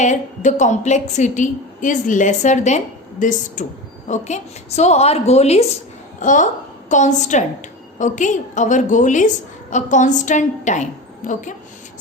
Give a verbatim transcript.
where the complexity is lesser than this two. Okay, so our goal is a constant. Okay, our goal is a constant time. Okay.